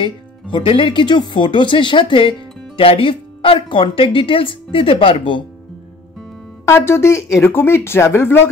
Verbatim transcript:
হোটেলের কিছু ফটোসের সাথে ট্যারিফ আর কন্ট্যাক্ট ডিটেলস দিতে পারবো। আর যদি এরকমই ট্রাভেল ব্লগ